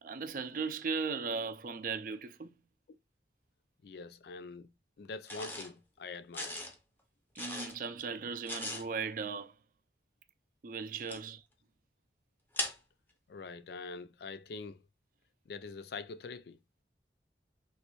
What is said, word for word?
And the shelter scare uh, from their beautiful. Yes, and that's one thing I admire. Mm, some shelters even provide uh, wheelchairs. Right, and I think that is the psychotherapy.